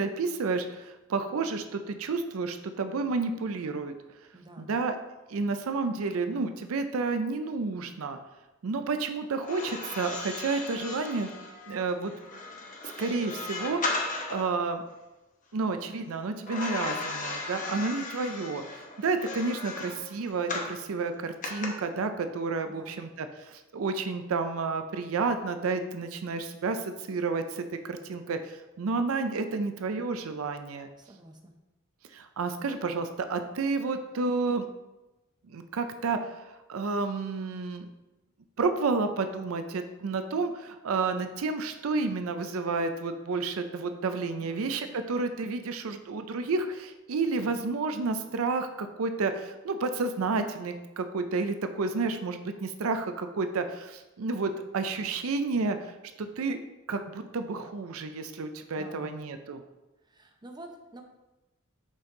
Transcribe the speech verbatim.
описываешь, похоже, что ты чувствуешь, что тобой манипулируют. Да. Да, и на самом деле, ну, тебе это не нужно, но почему-то хочется, хотя это желание, э, вот, скорее всего, а, ну, очевидно, оно тебе навязанное, да, оно не твое. Да, это, конечно, красиво, это красивая картинка, да, которая, в общем-то, очень там а, приятна, да, и ты начинаешь себя ассоциировать с этой картинкой, но она, это не твое желание. Согласна. А скажи, пожалуйста, а ты вот э, как-то эм, пробовала подумать э, на том, а, над тем, что именно вызывает вот больше д- вот давление, вещи, которые ты видишь у, ж- у других, или, возможно, страх какой-то, ну, подсознательный какой-то, или такой, знаешь, может быть, не страх, а какое-то, ну, вот, ощущение, что ты как будто бы хуже, если у тебя этого Да. нету. Ну вот, ну,